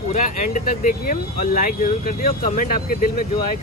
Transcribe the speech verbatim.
पूरा एंड तक देखिए और लाइक जरूर कर दिए और कमेंट आपके दिल में जो आए